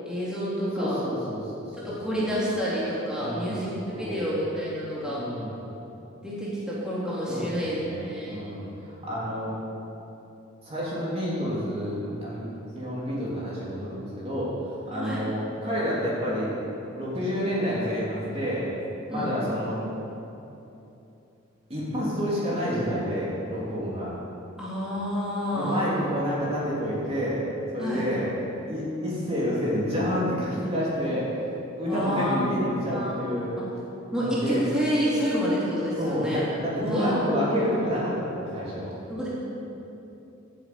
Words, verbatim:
映像とか、そうそうそうちょっと凝り出したりとか、ミュージックビデオみたいなのがうん。出てきた頃かもしれないですね。うん。あの、最初のビートルズ、あの、昨日のビートルズの話に戻るんですけど、あはい。の、彼らってやっぱりろくじゅうねんだいの前半で、まだうん。その、一発撮りしかない時代で、録音が。もうマイあクこうなんか立てといて、それあ、はい。で、い一声のせいでジャーンって書き出して、歌も全部あ入れちゃうっていう。あ、もう一曲で、全員最後までってことですよそう。だ、ね。だってトラックをわあ。開けるとかなかったもん、最初。ほんで